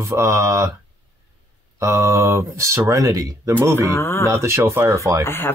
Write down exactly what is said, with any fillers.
uh, uh, Serenity, the movie, ah, not the show Firefly. I have